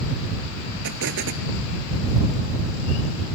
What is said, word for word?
(no speech)